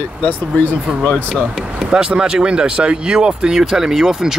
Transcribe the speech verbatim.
That's the reason for Roadster. That's the magic window. So you often, you were telling me, you often